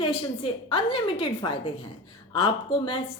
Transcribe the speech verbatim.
Meditation से unlimited फ़ायदे हैं। आपको मैं